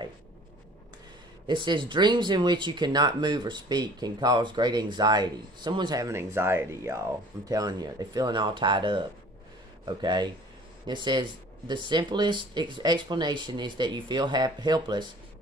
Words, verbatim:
It says, dreams in which you cannot move or speak can cause great anxiety. Someone's having anxiety, y'all. I'm telling you. They're feeling all tied up. Okay? It says, the simplest ex explanation is that you feel helpless